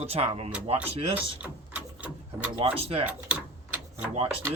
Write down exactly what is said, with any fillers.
the time. I'm going to watch this. I'm going to watch that. I'm going to watch this.